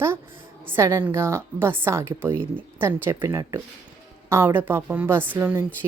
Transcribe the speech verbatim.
తర్వాత సడన్గా బస్సు ఆగిపోయింది తను చెప్పినట్టు. ఆవిడ పాపం బస్సులో నుంచి